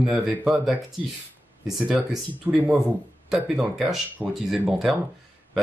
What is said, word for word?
vous n'avez pas d'actifs. Et c'est-à-dire que si tous les mois vous tapez dans le cash, pour utiliser le bon terme,